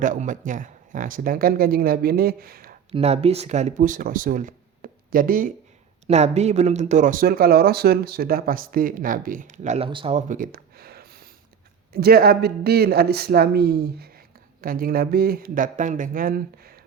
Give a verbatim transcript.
kepada umatnya. Nah, sedangkan Kanjeng Nabi ini Nabi sekaligus Rasul. Jadi Nabi belum tentu Rasul, kalau Rasul sudah pasti Nabi. Lallahu sawab begitu. Ja'a bid-din al-islami. Kanjeng Nabi datang dengan